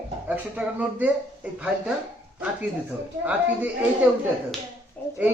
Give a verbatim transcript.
একশো টাকার নোট দিয়ে এই ফাইলটা আটকে দিতে হবে, আটকে দিয়ে এইটা উল্টাতে হবে।